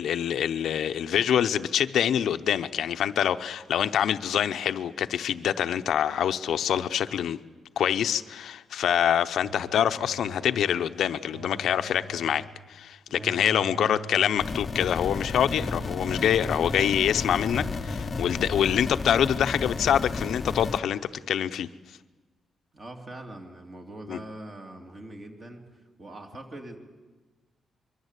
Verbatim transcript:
الفيجوالز بتشد عين اللي قدامك يعني. فانت لو لو انت عامل ديزاين حلو وكاتب فيه الداتا اللي انت عاوز توصلها بشكل كويس، ف... فانت هتعرف اصلا هتبهر اللي قدامك، اللي قدامك هيعرف يركز معاك. لكن هي لو مجرد كلام مكتوب كده، هو مش هيقعد يقرا، هو مش جاي يقرا، هو جاي يسمع منك، والد... واللي انت بتعرضه ده حاجه بتساعدك في ان انت توضح اللي انت بتتكلم فيه. اه فعلا الموضوع ده م. مهم جدا، واعتقد